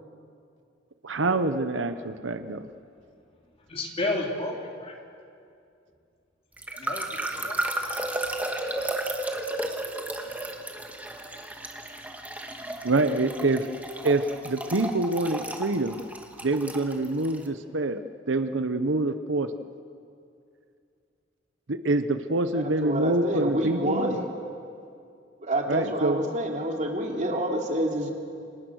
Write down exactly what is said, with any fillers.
How is it actual fact though? The spell is broken, right? Right. If, if if the people wanted freedom, they was going to remove the spell. They was going to remove the forces. Is the forces been removed from the people? I, that's right, what so, I was saying. I was like, we, it all it says is